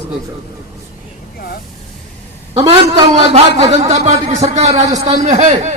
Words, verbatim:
तमाम का भारतीय जनता पार्टी की सरकार राजस्थान में है।